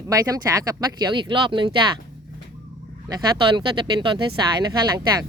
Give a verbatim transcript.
ใบช้ำฉากับป้าเขียวอีกรอบนึงจ้านะคะตอนก็จะเป็นตอนสายๆนะคะหลังจาก